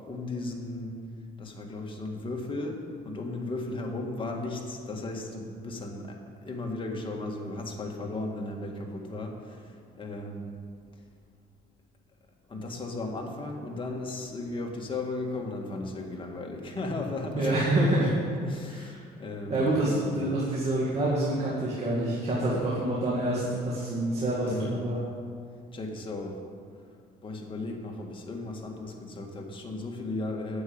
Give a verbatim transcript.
um diesen, das war glaube ich so ein Würfel und um den Würfel herum war nichts. Das heißt, du bist dann immer wieder gestorben, also du hast halt verloren, wenn dein Welt kaputt war. Ähm, und das war so am Anfang und dann ist irgendwie auf die Server gekommen und dann fand ich es irgendwie langweilig. ja. ähm, ja gut, das, das, diese Originalversion kannte ich gar nicht. Ich kannte halt auch noch dann erst, dass es ein Server drin war. Check so. Boah, ich überlege noch, ob ich irgendwas anderes gezockt habe. Ist schon so viele Jahre her.